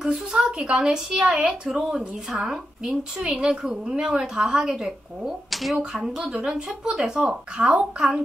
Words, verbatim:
그 수사기관의 시야에 들어온 이상 민추이는 그 운명을 다하게 됐고 주요 간부들은 체포돼서 가혹한